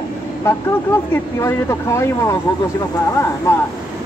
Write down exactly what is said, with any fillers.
真っ黒クロスケって言われると可愛いものを想像しますが、まあまあ